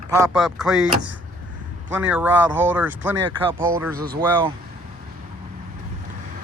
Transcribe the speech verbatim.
pop-up cleats, plenty of rod holders, plenty of cup holders as well.